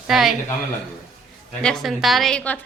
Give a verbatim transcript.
তাই দেখছেন তার এই কথা